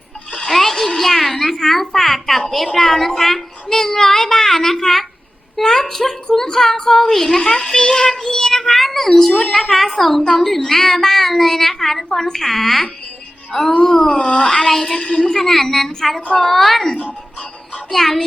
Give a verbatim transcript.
และอีกอย่างนะคะฝากกับเว็บเรานะคะหนึ่งร้อยบาทนะคะรับชุดคุ้มครองโควิดนะคะฟรีทันทีนะคะหนึ่งชุดนะคะส่งตรงถึงหน้าบ้านเลยนะคะทุกคนค่ะโอ้โหอะไรจะคุ้มขนาดนั้นคะทุกคนอย่าลืม